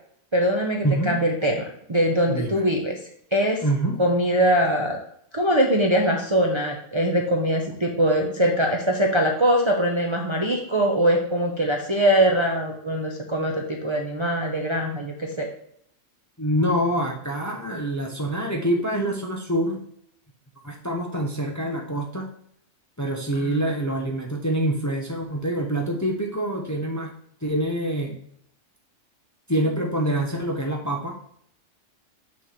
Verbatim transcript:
perdóname que te uh-huh. cambie el tema, de donde Dime. tú vives, ¿es uh-huh. comida, cómo definirías la zona? ¿Es de comida ese tipo de cerca, está cerca a la costa, por ende hay más marisco, o es como que la sierra, donde se come otro tipo de animal, de granja, yo qué sé? No, acá la zona de Arequipa es la zona sur, no estamos tan cerca de la costa, pero sí la- los alimentos tienen influencia, como te digo, el plato típico tiene más, tiene, tiene preponderancia en lo que es la papa.